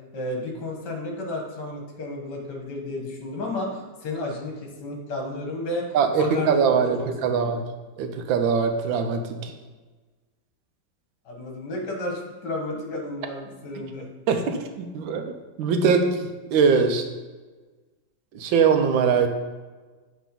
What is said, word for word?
e, bir konser ne kadar travmatik anı bırakabilir diye düşündüm ama senin acını kesinlikle anlıyorum ve Ya Epica da var, çok Epica da var. Epica da var, dramatik. anladım. Ne kadar çok travmatik anın vardı senin de. Bir tek e, şey on numara